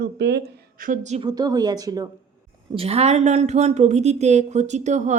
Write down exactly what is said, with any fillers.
রূপে সজ্জীভূত হইয়াছিল। ঝাড় লণ্ঠন প্রভৃতিতে খচিত হয়